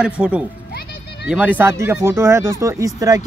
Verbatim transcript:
Photo, ये हमारी साथी का फोटो है दोस्तों। इस तरह